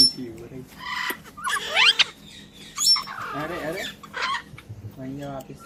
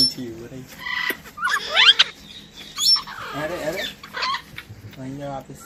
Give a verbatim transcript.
Are, are. Main jawab habis.